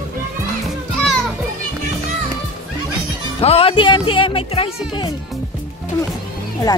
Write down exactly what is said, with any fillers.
Oo, D M, D M, may tricycle. Wala.